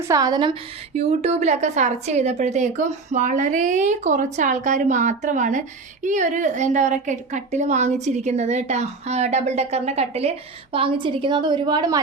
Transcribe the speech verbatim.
സാധനം യൂട്യൂബിലൊക്കെ സെർച്ച് ചെയ്തപ്പോഴത്തേക്കും വളരെ കുറച്ച് ആൾക്കാർ മാത്രമാണ് ഈ ഒരു എന്താ പറയുക കട്ടിൽ വാങ്ങിച്ചിരിക്കുന്നത് കേട്ടോ. ഡബിൾ ഡെക്കറിൻ്റെ കട്ടിൽ വാങ്ങിച്ചിരിക്കുന്നത്. അത് ഒരുപാട്